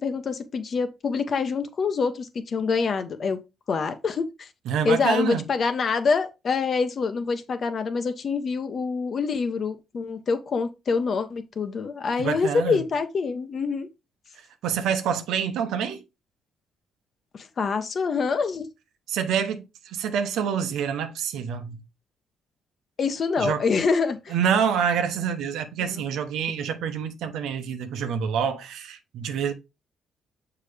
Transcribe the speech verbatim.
perguntou se podia publicar junto com os outros que tinham ganhado. Aí eu, claro. É Eles, ah, não vou te bacana. pagar nada. É, isso, não vou te pagar nada, mas eu te envio o, o livro com o teu conto, teu nome e tudo. Que Aí eu recebi, bacana. tá aqui. Uhum. Você faz cosplay então também? Faço, aham. Você deve, você deve ser louzeira, não é possível. Isso não. Jo- Não, ah, graças a Deus. É porque assim, eu joguei, eu já perdi muito tempo da minha vida jogando LOL. De vez,